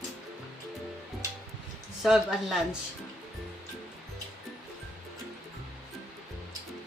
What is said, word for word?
Serve at lunch.